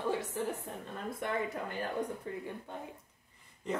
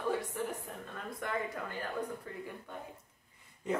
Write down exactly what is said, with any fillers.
Citizen, and I'm sorry, Tony, that was a pretty good bite. Yeah.